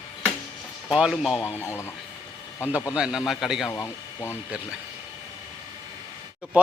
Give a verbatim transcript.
பால் மாவு வாங்கணும், அவ்வளோதான். வந்தப்போ தான் என்னென்ன கிடைக்கும் வாங்க போகணுன்னு தெரில.